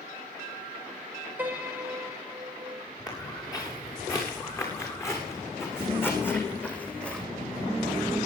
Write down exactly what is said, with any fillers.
(no speech)